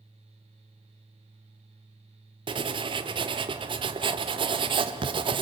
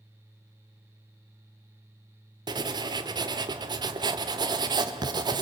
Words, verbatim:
(no speech)